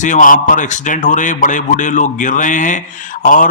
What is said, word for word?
से वहाँ पर एक्सीडेंट हो रहे हैं, बड़े बूढ़े लोग गिर रहे हैं और